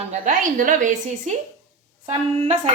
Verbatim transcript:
కదా ఇందులో వేసేసి సన్న